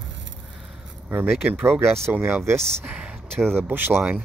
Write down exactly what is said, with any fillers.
we're making progress. So we have this to the bush line.